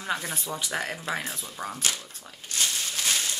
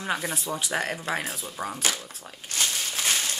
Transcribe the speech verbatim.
I'm not going to swatch that. Everybody knows what bronzer looks like.